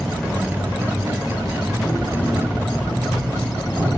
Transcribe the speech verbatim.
(no speech)